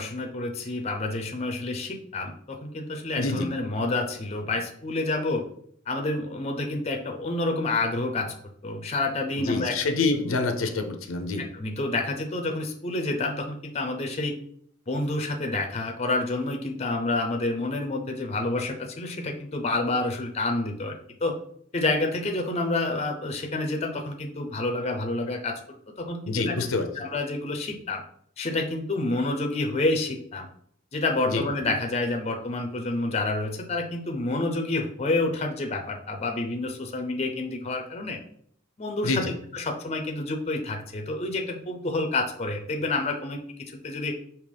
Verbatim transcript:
পড়াশোনা করেছি বা আমরা যে সময় আসলে শিখতাম, তখন কিন্তু আসলে এক জি, জি। ধরনের মজা ছিল বা স্কুলে যাবো, আমাদের ম মধ্যে কিন্তু একটা অন্যরকম আগ্রহ কাজ করত। সারাটা দিন জি, আমরা জি, একসাথে সেটিই কিন্তু জানার চেষ্টা করছিলাম। জি। একদমই। তো দেখা যেত যখন স্কুলে যেতাম, তখন কিন্তু আমাদের সেই বন্ধুর সাথে দেখা করার জন্যই কিন্তু আমরা আমাদের মনের মধ্যে যে ভালোবাসাটা ছিল, সেটা কিন্তু বারবার আসলে টান দিত আরকি। তো সে জায়গা থেকে যখন আমরা আ সেখানে যেতাম, তখন কিন্তু ভালো লাগা, ভালো লাগা কাজ করত। তখন কিন্তু জি, দেখা বুঝতে যেত যে পারছি। আমরা যেগুলো শিখতাম, সেটা কিন্তু মনোযোগী হয়েই শিখতাম। যেটা জি। বর্তমানে দেখা যায় যে বর্তমান প্রজন্ম যারা রয়েছে, তারা কিন্তু মনোযোগী হয়ে ওঠার যে ব্যাপারটা বা বিভিন্ন সোশ্যাল মিডিয়া কেন্দ্রিক হওয়ার কারণে বন্ধুর জি, সাথে জি। কিন্তু সবসময় কিন্তু যুক্তই থাকছে। তো ওই যে একটা কৌতূহল কাজ করে। দেখবেন আমরা কোন একটি কিছুতে যদি